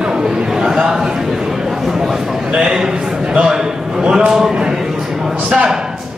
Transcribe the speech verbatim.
tres, dos, uno, ¡start!